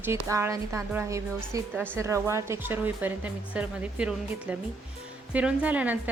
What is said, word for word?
जे डाळ आणि तांदूळ आहे व्यवस्थित असं रवा टेक्स्चर होईपर्यंत मिक्सरमध्ये फिरवून घेतलं मी. फिरून झाल्यानंतर